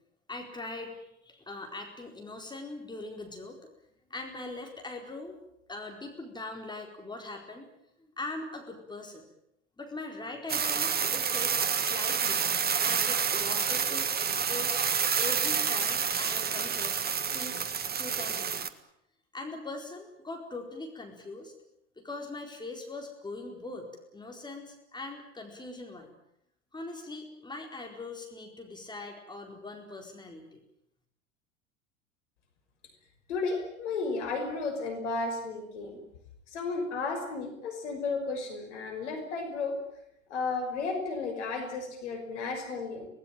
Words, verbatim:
I tried uh, acting innocent during a joke, and my left eyebrow uh, dipped down like, what happened? I'm a good person. But my right eyebrow it tilted slightly, like it wanted to expose every time I ventured too, too tiny. And the person got totally confused because my face was going both innocence and confusion one. Honestly, my eyebrows need to decide on one personality. Today, my eyebrows embarrassed me again. Someone asked me a simple question, and left eyebrow uh, reacted like I just heard national news.